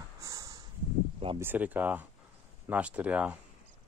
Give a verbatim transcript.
la Biserica Nașterea